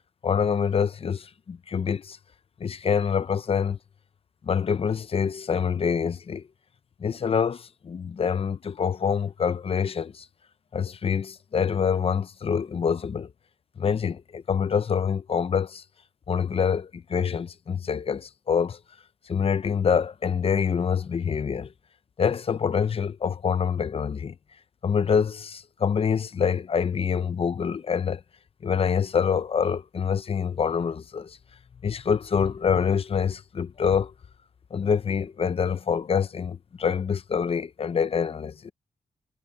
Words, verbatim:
Odometer use qubits, which can represent multiple states simultaneously. This allows them to perform calculations at speeds that were once thought impossible. Imagine a computer solving complex molecular equations in seconds or simulating the entire universe behavior. That's the potential of quantum technology. Computers, companies like I B M, Google, and even I S R O are investing in quantum research, which could soon revolutionize crypto photography, weather forecasting, drug discovery, and data analysis.